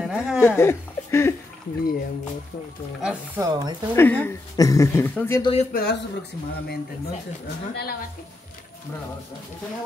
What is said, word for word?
Bien, eso, ahí está una. Son ciento diez pedazos aproximadamente, entonces, ajá.